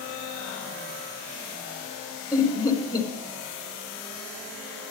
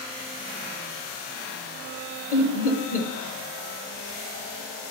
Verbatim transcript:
(no speech)